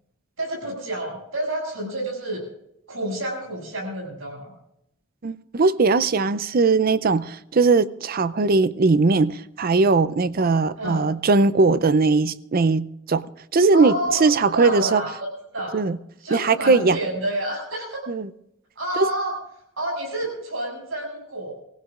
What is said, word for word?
但是不焦，但是它纯粹就是苦香苦香的，你知道吗？嗯，我比较喜欢吃那种，就是巧克力里面还有那个呃嗯，榛果的那一那一种，就是你哦，吃巧克力的时候，我知道啦，我知道，是你还可以就是蛮痒，甜的呀。嗯，就是哦哦哦，你是纯榛果。